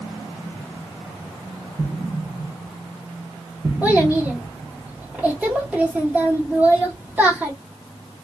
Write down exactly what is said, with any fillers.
Hola, miren, estamos presentando a los pájaros.